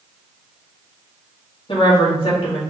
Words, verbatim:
The Reverend Septimus